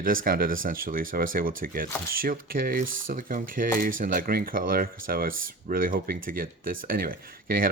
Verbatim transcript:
discounted essentially, so I was able to get the shield case, silicone case, in that green color, because I was really hoping to get this. Anyway, getting ahead